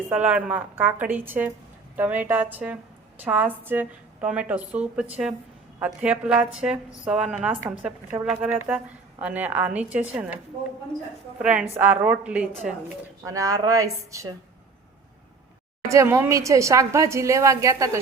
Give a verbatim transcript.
સલાડમાં કાકડી છે, ટમેટા છે, છાશ છે, ટોમેટો સૂપ છે, આ થેપલા છે, સવારના નાસ્તામાં થેપલા કર્યા હતા, અને આ નીચે છે ને ફ્રેન્ડ્સ આ રોટલી છે, અને આ રાઈસ છે. જે મમ્મી છે શાકભાજી લેવા ગયા હતા તો